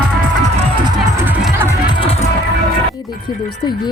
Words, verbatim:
ये देखिए दोस्तों, ये